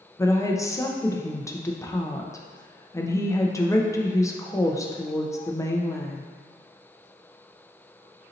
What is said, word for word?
But I had suffered him to depart, and he had directed his course towards the mainland.